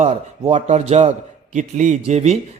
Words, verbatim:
water જગ, કિટલી જેવી